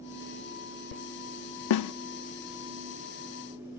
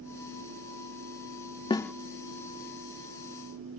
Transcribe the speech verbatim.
(no speech)